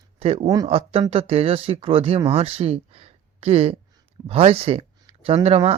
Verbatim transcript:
थे उन अत्यंत तेजस्वी क्रोधी महर्षि के भय से चंद्रमा